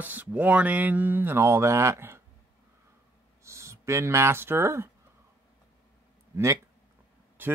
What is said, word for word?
warning and all that. Spin Master, Nick